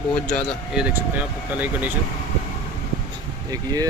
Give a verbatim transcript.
बहुत ज़्यादा। ये देख सकते हैं आप पहले की कंडीशन। एक ये